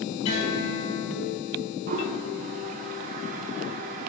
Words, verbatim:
(no speech)